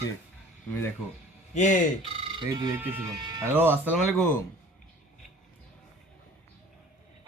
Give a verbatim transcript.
তুমি দেখো কে এই দেখতেছি। হ্যালো আসসালামু আলাইকুম।